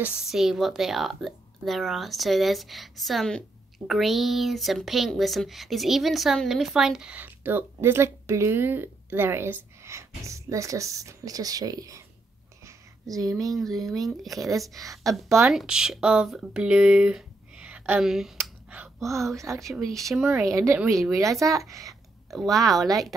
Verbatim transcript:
Let's see what they are. There are. So there's some green, some pink. There's some. There's even some. Let me find. The, there's like blue. There it is. Let's just let's just show you. Zooming, zooming. Okay, there's a bunch of blue. Um. Wow, it's actually really shimmery. I didn't really realize that. Wow, I like that.